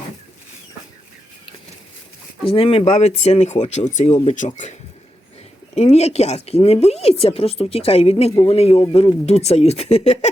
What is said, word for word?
З ними бавитися не хоче оцей обичок. І ніяк як, не боїться, просто втікає від них, бо вони його беруть, дуцають.